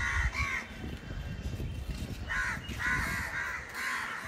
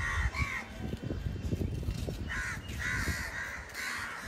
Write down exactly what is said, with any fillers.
(no speech)